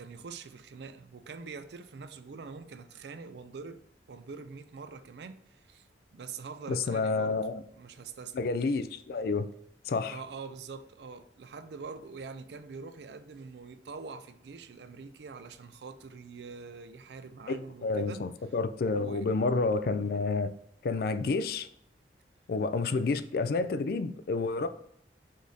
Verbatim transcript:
كان يخش في الخناقه، وكان بيعترف لنفسه بيقول انا ممكن اتخانق وانضرب وانضرب مية مره كمان، بس هفضل بس اتخانق برضه، ما مش ما هستسلم. جاليش، ايوه اه صح. اه بالظبط، اه لحد برضه يعني كان بيروح يقدم انه يتطوع في الجيش الامريكي علشان خاطر ي- يحارب معاهم ايوه صح، وكده. افتكرت. و وبالمره كان كان مع الجيش، وب- ومش بالجيش اثناء التدريب، وراح